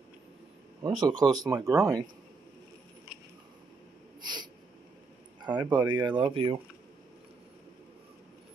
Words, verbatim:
I'm so close to my groin. Hi, buddy. I love you.